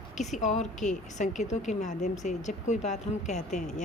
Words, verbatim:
किसी और के संकेतों के माध्यम से जब कोई बात हम कहते हैं